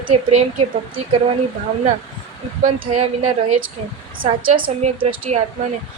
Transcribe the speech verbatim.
સાથે પ્રેમ કે ભક્તિ કરવાની ભાવના ઉત્પન્ન થયા વિના રહે જ કેમ? સાચા સમ્યક દ્રષ્ટિ આત્માને